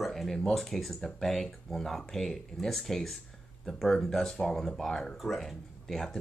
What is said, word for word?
and in most cases the bank will not pay it. In this case, the burden does fall on the buyer. Correct. And they have to